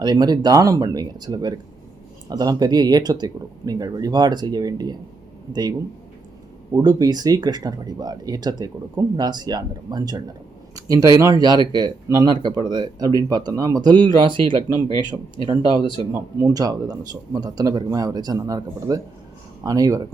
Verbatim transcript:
அதே மாதிரி தானம் பண்ணுவீங்க சில பேருக்கு, அதெல்லாம் பெரிய ஏற்றத்தை கொடுக்கும். நீங்கள் வழிபாடு செய்ய வேண்டிய தெய்வம் உடுப்பி ஸ்ரீகிருஷ்ணர் வழிபாடு ஏற்றத்தை கொடுக்கும். ராசியா நிறம் மஞ்சள் நிறம். இன்றைய நாள் யாருக்கு நல்லா இருக்கப்படுது அப்படின்னு பார்த்தோன்னா, முதல் ராசி லக்னம் மேஷம், இரண்டாவது சிம்மம், மூன்றாவது தனுசம், மற்ற அத்தனை பேருக்குமே அவரேஜாக நல்லா இருக்கப்படுது. அனைவருக்கும்